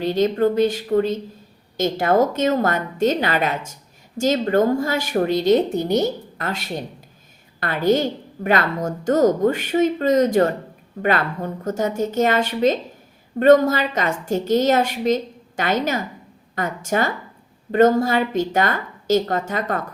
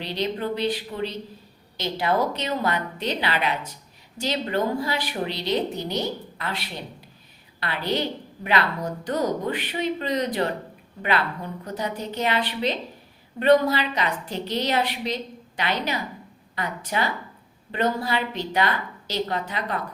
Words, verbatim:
শরীরে প্রবেশ করি। এটাও কেউ মানতে নারাজ যে ব্রহ্মা শরীরে তিনি আসেন। আরে ব্রাহ্মণ তো অবশ্যই প্রয়োজন। ব্রাহ্মণ কোথা থেকে আসবে? ব্রহ্মার কাছ থেকেই আসবে, তাই না? আচ্ছা, ব্রহ্মার পিতা এ কথা কখন